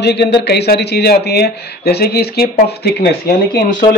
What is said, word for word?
के अंदर कई सारी चीजें आती हैं, जैसे कि इसकी पफ थिकनेस यानी कि इंसोल